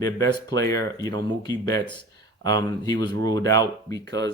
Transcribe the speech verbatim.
their best player, you know, Mookie Betts, um, he was ruled out because